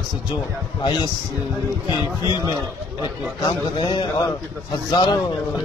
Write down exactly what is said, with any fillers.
जो आई A S की field में एक काम कर रहे हैं और हजारों